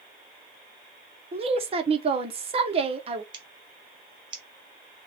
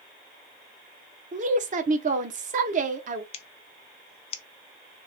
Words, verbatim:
Please let me go, and someday I will...